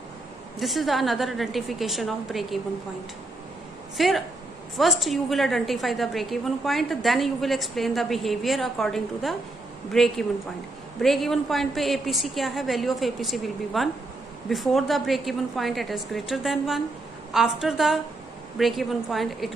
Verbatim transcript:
This is the another identification of break-even point. फिर first you will identify the break-even point, then you will explain the behavior according to the break-even point. Break-even point पे A P C क्या है? Value of A P C will be one. Before the break-even point it is greater than one. After the break-even point it